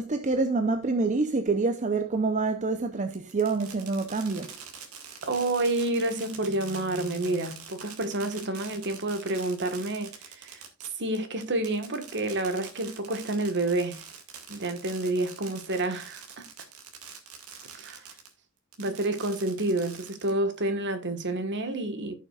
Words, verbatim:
que eres mamá primeriza y quería saber cómo va toda esa transición, ese nuevo cambio. Oye, gracias por llamarme. Mira, pocas personas se toman el tiempo de preguntarme si es que estoy bien, porque la verdad es que el foco está en el bebé. Ya entenderías cómo será. Va a ser el consentido, entonces todo estoy en la atención en él y, y